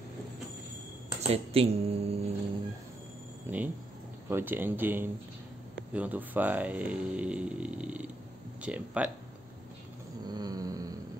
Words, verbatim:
setting ni project engine we want to find J empat. hmm,